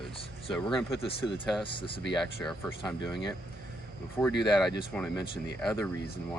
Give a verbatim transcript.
So we're going to put this to the test. This will be actually our first time doing it. Before we do that, I just want to mention the other reason why